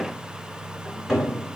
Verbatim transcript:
(no speech)